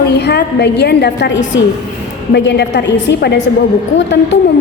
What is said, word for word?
Lihat bagian daftar isi. Bagian daftar isi pada sebuah buku tentu